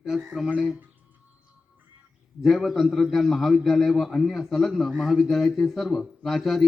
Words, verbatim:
त्याचप्रमाणे जैव तंत्रज्ञान महाविद्यालय व अन्य संलग्न महाविद्यालयाचे सर्व प्राचार्य